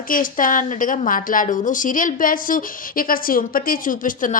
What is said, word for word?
ఇస్తానన్నట్టుగా మాట్లాడు. నువ్వు serial batch ఇక్కడ సింపతి చూపిస్తున్నావు.